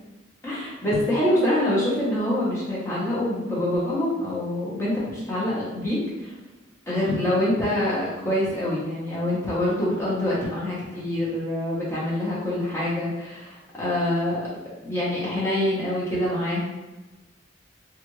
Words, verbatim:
بس حلو بصراحة، أنا باشوف إن هو مش هيتعلقوا بباباهم أو بنتك مش هتتعلق بيك غير لو أنت كويس أوي يعني، أو أنت برضه بتقضّي وقت معاها كتير، بتعمل لها كل حاجة، آآ يعني حنيّن أوي كده معاها.